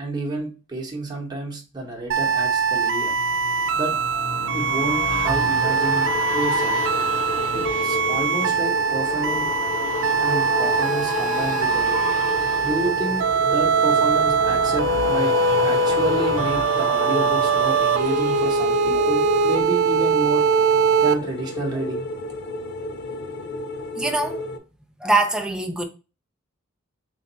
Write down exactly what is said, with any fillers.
and even pacing sometimes the narrator adds the layer that it won't have imagined yourself. It's almost like performing and performance combined together. Do you think that performance accept might actually make the audiobooks more engaging for some people, maybe even more than traditional reading? You know, that's a really good